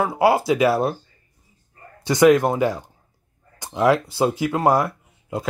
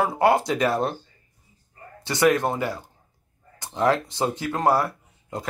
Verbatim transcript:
turn off the data to save on data. All right, so keep in mind, okay.